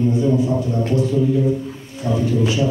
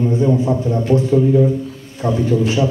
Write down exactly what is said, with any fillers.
Dumnezeu în Faptele Apostolilor, capitolul șapte.